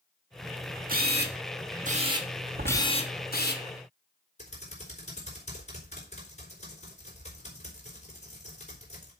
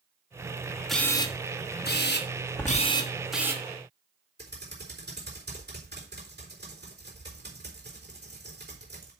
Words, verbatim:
(no speech)